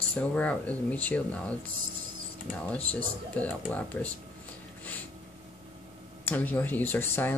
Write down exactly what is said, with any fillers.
Snow Route as a meat shield. Now let's now let's just put out Lapras. I'm going to use our silent.